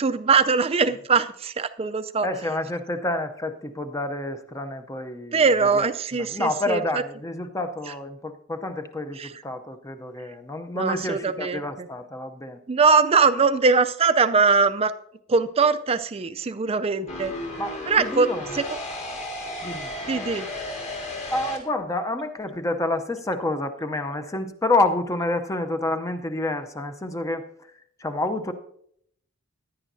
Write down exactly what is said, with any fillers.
turbato la mia infanzia, non lo so. Eh sì, a una certa età in effetti può dare strane poi Vero? Eh sì, sì, no, sì, però dai, infatti... il risultato, l'importante è poi il risultato, credo che non, non no, ne sia uscita devastata, va bene. No, no, non devastata, ma, ma contorta sì, sicuramente. Ma però ecco, io... se... Di, di. Ah, guarda, a me è capitata la stessa cosa più o meno, nel senso, però ho avuto una reazione totalmente diversa, nel senso che, diciamo, ho avuto